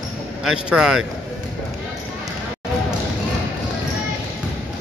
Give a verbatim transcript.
Nice try.